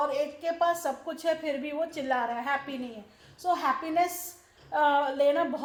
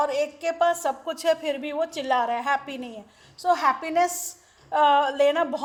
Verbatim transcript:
और एक के पास सब कुछ है फिर भी वो चिल्ला रहा है, हैप्पी नहीं है। सो हैप्पीनेस लेना बहुत